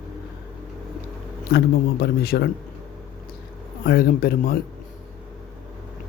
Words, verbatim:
அனுபவ பரமேஸ்வரன், அழகம்பெருமாள்,